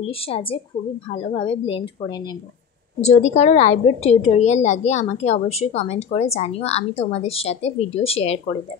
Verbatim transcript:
তুলির সাহায্যে খুবই ভালোভাবে ব্লেন্ড করে নেব। যদি কারোর আইব্রো টিউটোরিয়াল লাগে আমাকে অবশ্যই কমেন্ট করে জানিও, আমি তোমাদের সাথে ভিডিও শেয়ার করে দেব।